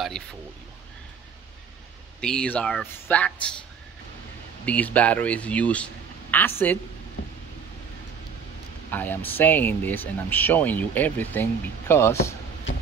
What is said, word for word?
for you. These are facts. These batteries use acid. I am saying this and I'm showing you everything because